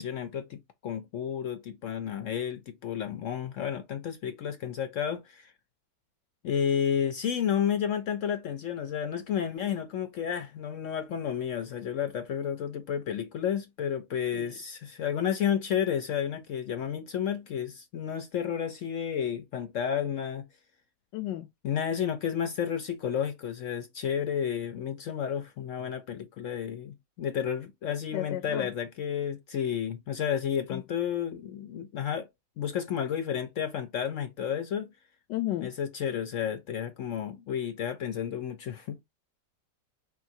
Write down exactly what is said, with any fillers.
Por ejemplo, tipo Conjuro, tipo Annabelle, tipo La Monja, bueno, tantas películas que han sacado. Eh, sí, no me llaman tanto la atención, o sea, no es que me den miedo, sino como que, ah, no, no va con lo mío, o sea, yo la verdad prefiero otro tipo de películas, pero pues algunas sí son chéveres, o sea, hay una que se llama Midsommar, que es, no es terror así de fantasma, Ujú. ni nada de eso, sino que es más terror psicológico, o sea, es chévere, Midsommar, uf, una buena película de, de terror así De mental, la terror. verdad que sí, o sea, si de pronto, ajá, buscas como algo diferente a fantasmas y todo eso. Ujú. Eso es chévere, o sea, te deja como, uy, te deja pensando mucho.